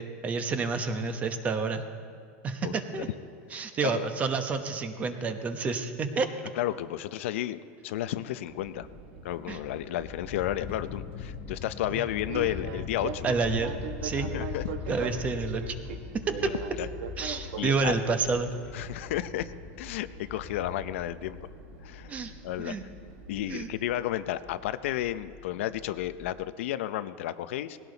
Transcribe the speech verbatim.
Ayer cené más o menos a esta hora. Ok. Digo, Claro, son las once cincuenta, entonces. ah, claro que vosotros allí son las once cincuenta. Claro, bueno, la, di- la diferencia horaria, claro, tú, tú estás todavía viviendo el, el día ocho. Al ayer, sí. Todavía estoy en el ocho. Y Vivo en el pasado. he cogido la máquina del tiempo. Hala. ¿Y qué te iba a comentar? Aparte de, pues me has dicho que la tortilla normalmente la cogéis